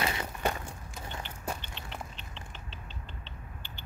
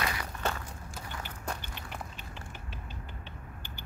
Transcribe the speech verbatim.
(no speech)